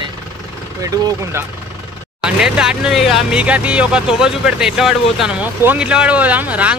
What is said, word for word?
ఎటు పోకుండా హండ్రెడ్ దాటిన ఇక మీకది ఒక తొవ్వ చూపెడితే ఎట్లా పడిపోతాము ఫోన్ ఇట్లా పడిపోదాం రాంగ్